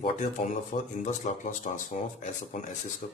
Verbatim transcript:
What is the formula for inverse Laplace transform of S upon S square